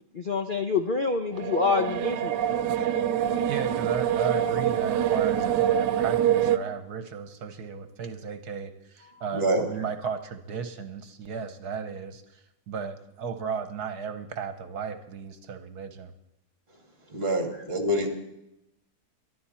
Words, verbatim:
You see what I'm saying? You agree with me, but you argue with me. Yeah, because I, I agree that as far as practice or have rituals associated with faith, aka uh, right. what we might call traditions, yes, that is. But overall, not every path of life leads to religion. Right. That's what he